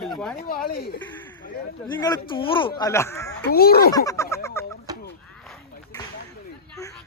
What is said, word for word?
നിങ്ങൾ തൂറു അല്ല തൂറു